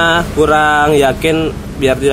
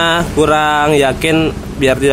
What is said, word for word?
kurang yakin biar dia